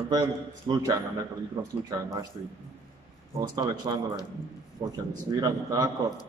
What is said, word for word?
To je slučajno, nekom igrom slučajno našli ostale članove, počeli svirati tako.